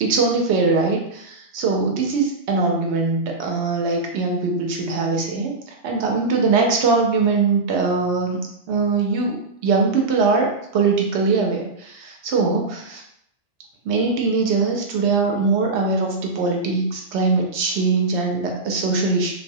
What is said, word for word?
It's only fair, right? So this is an argument, uh, like young people should have a say. And coming to the next argument, uh, uh, you young people are politically aware. So many teenagers today are more aware of the politics, climate change, and uh, social issues.